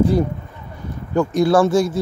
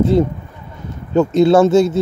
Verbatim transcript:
Yok, İrlanda'ya gidiyor.